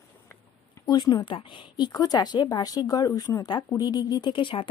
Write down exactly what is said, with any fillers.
উষ্ণতা। ইক্ষু চাষে বার্ষিক গড় উষ্ণতা কুড়ি ডিগ্রি থেকে সাতাশ